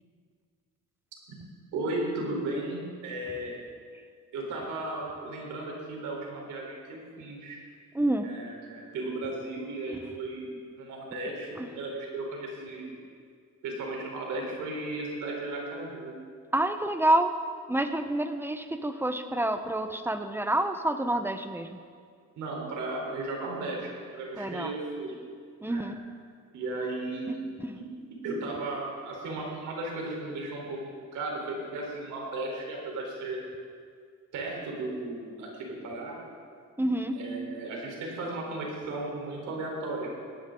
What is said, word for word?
Oi, tudo bem? É, eu estava lembrando aqui da última viagem que eu fiz Hum, é, pelo Brasil e aí foi no Nordeste. A primeira vez que eu conheci pessoalmente o Nordeste foi a cidade de Aracaju. ai, que legal. Mas foi a primeira vez que tu foste pra para outro estado no geral ou só do Nordeste mesmo? Não, para a região Nordeste, a primeira vez que Legal. eu fui, né? Uhum. E aí eu tava, assim, uma, uma das coisas que me deixou um pouco encucado foi porque, assim, o Nordeste, apesar de ser perto do, aqui do Pará, Uhum. é, a gente sempre faz uma conexão muito aleatória.